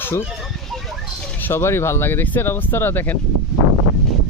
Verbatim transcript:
সবারই ভালো লাগে। দেখছেন অবস্থাটা দেখেন।